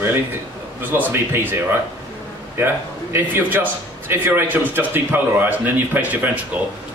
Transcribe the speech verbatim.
Really? There's lots of E Ps here, right? Yeah? If you've just, if your atrium's just depolarized and then you've paced your ventricle,